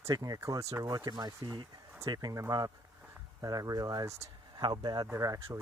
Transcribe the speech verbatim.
taking a closer look at my feet, taping them up, that I realized how bad they're actually